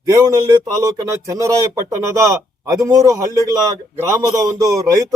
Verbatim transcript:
ದೇವನಹಳ್ಳಿ ತಾಲೂಕಿನ ಚನ್ನರಾಯಪಟ್ಟಣದ ಹದಿಮೂರು ಹಳ್ಳಿಗಳ ಗ್ರಾಮದ ಒಂದು ರೈತ